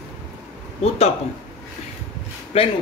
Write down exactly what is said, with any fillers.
uttapam, plain